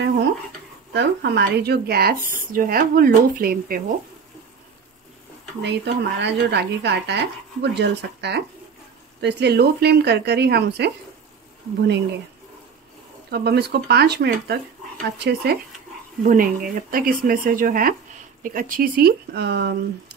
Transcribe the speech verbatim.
हो तब हमारी जो गैस जो है वो लो फ्लेम पे हो, नहीं तो हमारा जो रागी का आटा है वो जल सकता है। तो इसलिए लो फ्लेम कर कर ही हम उसे भुनेंगे। तो अब हम इसको पाँच मिनट तक अच्छे से भुनेंगे, जब तक इसमें से जो है एक अच्छी सी